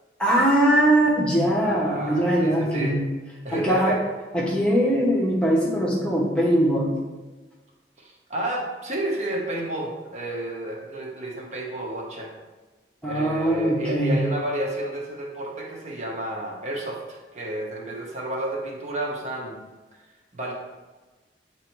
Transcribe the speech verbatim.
Ah, ya, ya, ya. Sí. Acá, aquí en mi país se conoce como paintball. Ah, sí, sí, el paintball. Eh, le, le dicen paintball bocha. Ah, Eh, ok. y, y hay una variación de ese deporte que se llama airsoft, que en vez de usar balas de pintura usan balas